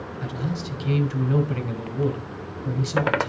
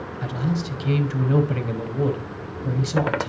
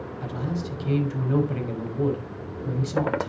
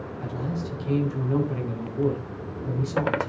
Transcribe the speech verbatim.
At last he came to an opening in the wood, where he saw a